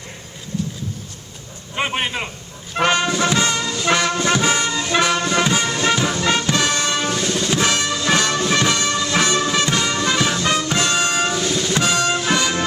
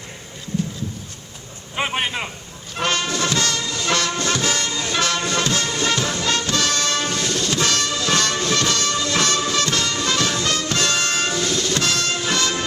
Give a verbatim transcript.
Czekaj, panie teraz!